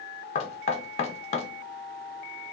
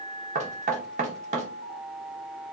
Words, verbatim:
(no speech)